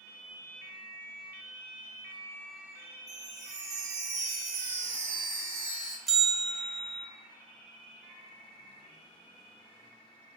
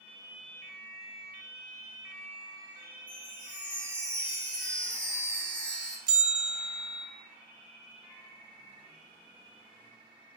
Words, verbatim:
(no speech)